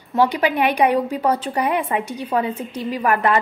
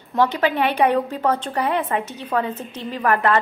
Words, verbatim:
मौके पर न्यायिक आयोग भी पहुंच चुका है। एसआईटी की फॉरेंसिक टीम भी वारदात